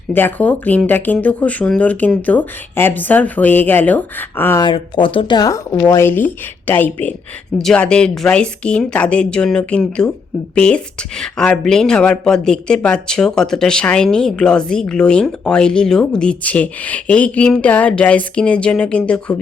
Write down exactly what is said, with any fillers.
দেখো ক্রিমটা কিন্তু খুব সুন্দর কিন্তু অ্যাবজর্ব হয়ে গেল আর কতটা অয়েলি টাইপের। যাদের ড্রাই স্কিন তাদের জন্য কিন্তু বেস্ট। আর ব্লেন্ড হওয়ার পর দেখতে পাচ্ছ কতটা shiny, glossy, glowing, oily look দিচ্ছে। এই ক্রিমটা ড্রাই স্কিনের জন্য কিন্তু খুবই